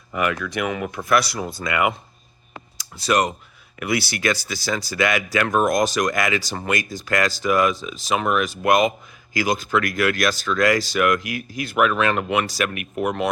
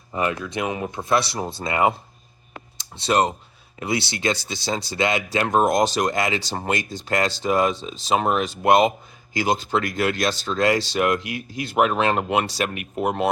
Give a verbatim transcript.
Uh, you're dealing with professionals now. So at least he gets the sense of that. Denver also added some weight this past uh, summer as well. He looks pretty good yesterday. So he, he's right around the one seventy-four mark.